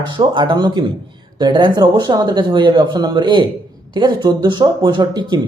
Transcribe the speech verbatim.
আটশো আটান্ন কিমি। তো এটার অ্যান্সার অবশ্যই আমাদের কাছে হয়ে যাবে অপশন নাম্বার এ, ঠিক আছে, চোদ্দোশো পঁয়ষট্টি কিমি।